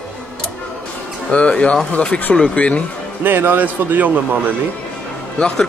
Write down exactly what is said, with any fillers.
Uh, ja, dat vind ik zo leuk weer niet. Nee, dat is voor de jonge mannen niet. Een achter